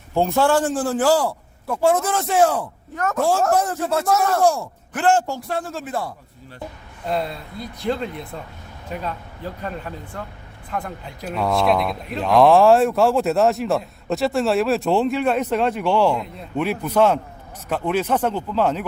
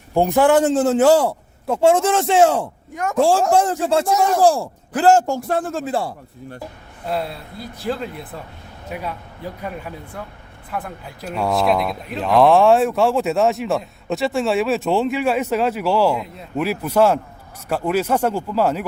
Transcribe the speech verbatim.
봉사라는 거는요, 똑바로 들으세요. 돈 받을 거 받지 말고, 그래 봉사하는 겁니다. 어, 이 지역을 위해서 제가 역할을 하면서 사상 발전을 아, 시켜야 되겠다. 이런 아유, 각오 대단하십니다. 네. 어쨌든 이번에 좋은 결과 있어가지고 예, 예. 우리 부산, 우리 사상구뿐만 아니고